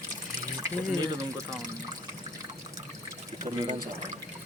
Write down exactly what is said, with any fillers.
నీళ్ళు దుంకుతా ఉన్నాయి.